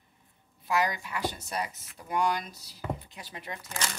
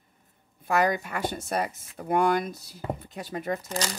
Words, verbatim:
Fiery, passionate sex. The wand. If you catch my drift here.